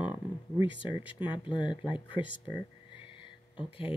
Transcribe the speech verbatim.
um, researched my blood like CRISPR. Okay,